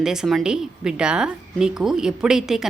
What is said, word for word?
సందేశం అండి. బిడ్డ, నీకు ఎప్పుడైతే